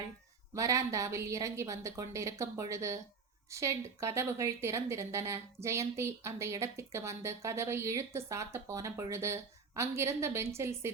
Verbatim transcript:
வராந்தாவில் இறங்கி வந்து கொண்டிருக்கும் பொழுது ஷெட் கதவுகள் திறந்திருந்தன. ஜெயந்தி அந்த இடத்திற்கு வந்து கதவை இழுத்து சாத்த போன பொழுது அங்கிருந்த பெஞ்சில்